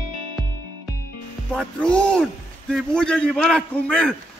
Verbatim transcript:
Patrón, te voy a llevar a comer